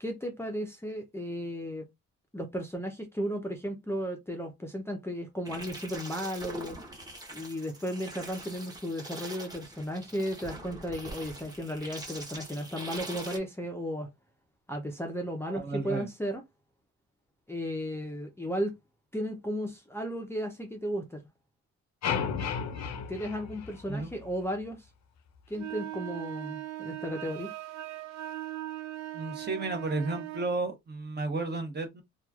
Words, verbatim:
¿qué te parece eh, los personajes que uno, por ejemplo, te los presentan que es como alguien súper malo y después mientras van teniendo su desarrollo de personaje te das cuenta de que, oye, sabes que en realidad este personaje no es tan malo como parece o a pesar de lo malos que puedan ser, eh, igual tienen como algo que hace que te gusten? ¿Tienes algún personaje o varios que entren como en esta categoría? Sí, mira, por ejemplo, me acuerdo en Death,